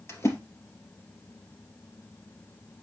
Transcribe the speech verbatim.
(no speech)